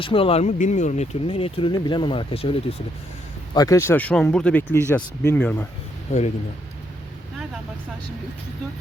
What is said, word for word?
Açmıyorlar mı bilmiyorum, ne türünü ne türünü bilemem arkadaşlar, öyle diyorsun. Arkadaşlar şu an burada bekleyeceğiz, bilmiyorum ha, öyle diyeyim ya. Nereden baksan şimdi üç yüz dört